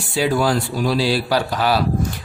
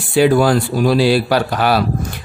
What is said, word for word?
said once, उन्होंने एक बार कहा,